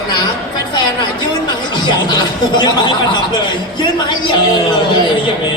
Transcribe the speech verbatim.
นะแฟนๆอ่ะยื่นมาให้เหยียบยื่นมาให้ประทับเลยยื่นมาให้เหยียบเลยยื่นมาให้เหยียบเลย